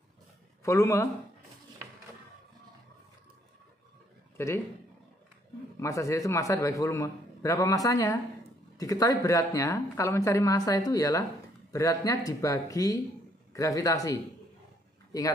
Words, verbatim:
volume. Jadi massa zero itu massa dibagi volume. Berapa massanya? Diketahui beratnya. Kalau mencari massa itu ialah beratnya dibagi gravitasi.